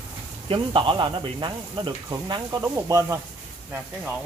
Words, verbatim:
chứng tỏ là nó bị nắng, nó được hưởng nắng có đúng một bên thôi nè. Cái ngọn